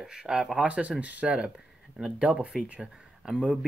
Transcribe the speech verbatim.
I have a hostage and setup and a double feature. A movie